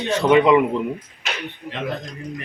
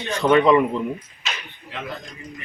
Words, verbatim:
সবাই পালন করবো।